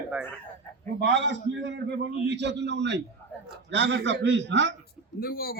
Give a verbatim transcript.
బాగా స్పీడ్ మీ చేతుల్లో ఉన్నాయి, జాగ్రత్త ప్లీజ్.